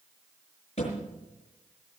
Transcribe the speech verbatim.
(no speech)